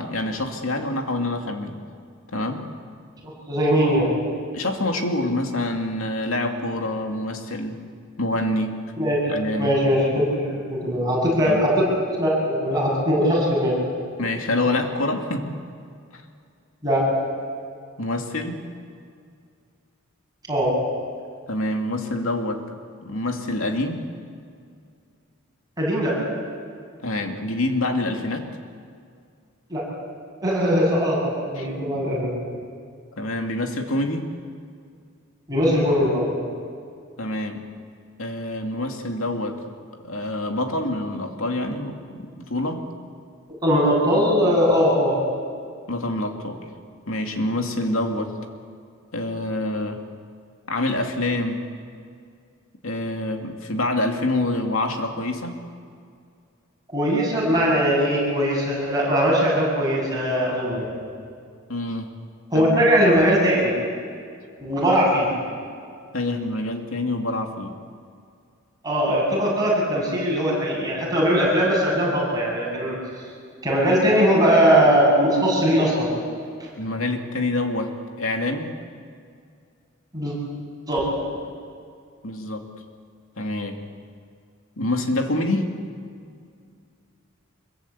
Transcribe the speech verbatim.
يعني شخص يعني وانا احاول ان انا اخمن. تمام. زي مين يعني؟ شخص مشهور مثلا، آه، لاعب كورة، ممثل، مغني، ماشي ماشي فنان. ماشي فهمت فهمت. حطيت لعيب، حطيت اسم- حطيت م- شخص في دماغي. ماشي، هل هو لاعب كورة؟ لا. ممثل. اه. تمام، الممثل دوت ممثل قديم. قديم لا. تمام، جديد بعد الألفينات. لا. صح اه صح جديد بعد الألفينات. تمام، بيمثل كوميدي. بيمثل كوميدي اه. تمام. آه الممثل دوت آه بطل من الأبطال يعني، بطولة. بطل من الأبطال اه اه آه. بطل من الأبطال. ماشي، الممثل دوت آه عامل أفلام آه في بعد ألفين وعشرة كويسة. كويسة بمعنى يعني ايه كويسة؟ لا ما عملش أفلام كويسة أظن يعني. مم. هو تمام. اتجه للمجال تاني وبرع فيه. اتجه لمجال تاني وبرع فيه. اه يعتبر ترك التمثيل اللي هو الحقيقي يعني، حتى لو بيعمل أفلام بس أفلام هابطة يعني، لكن كمجال تاني هو بقى مختص بيه أصلا. المجال التاني دوت إعلامي. بالظبط. بالظبط. تمام. الممثل ده كوميدي.